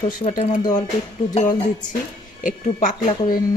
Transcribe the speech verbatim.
সর্ষে বাটার মধ্যে অল্প একটু জল দিচ্ছি, একটু পাতলা করে